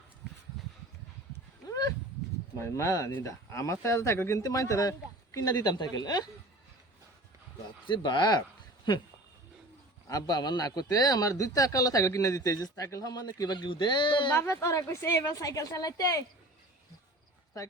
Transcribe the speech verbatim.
মা আমার সাইকেল কিনতে মাই তারা কিনা দিতাম সাইকেল বাপরে বাপ আব্বা আমার না করতে আমার দুই টাকা সাইকেল কিনে দিতে যে সাইকেল মানে কিবা গিউ দে বাবা তোরা কইছে এবার সাইকেল চালাইতে